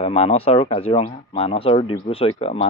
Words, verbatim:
মানস আৰু কাজিৰঙা, মানস আৰু ডিব্ৰু চৈখোৱা,